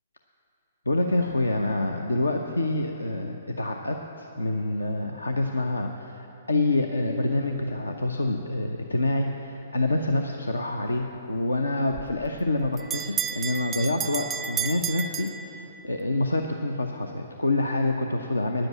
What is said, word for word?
بقول لك يا اخويا، انا دلوقتي آه، اتعقدت من آه، حاجه اسمها اي آه، برنامج بتاع تواصل آه، اجتماعي. انا بنسى نفسي بصراحه عليه، وانا في الاخر لما بكتشف ان انا ضيعت وقت وناسي نفسي، آه، المصايب تكون قد حصلت. كل حاجه كنت المفروض اعملها